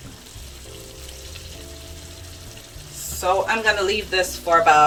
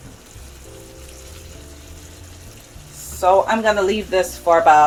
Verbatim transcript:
So I'm going to leave this for about